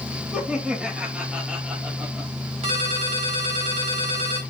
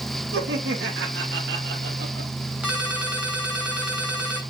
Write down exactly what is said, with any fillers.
(no speech)